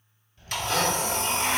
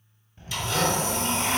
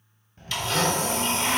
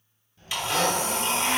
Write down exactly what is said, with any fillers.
(no speech)